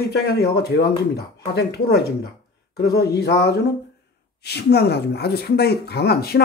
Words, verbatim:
입장에서 여가 제왕지입니다. 화생토를 해줍니다. 그래서 이 사주는 신강사주입니다. 아주 상당히 강한 신앙